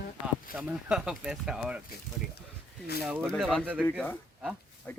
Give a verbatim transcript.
தமிழ் பேச அவ்வளோ புரியும். நீங்கள் உள்ள வந்ததுக்கு